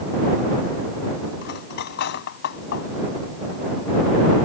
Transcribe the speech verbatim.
(no speech)